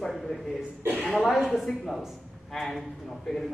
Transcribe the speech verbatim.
particular case, analyze the signals and you know figuring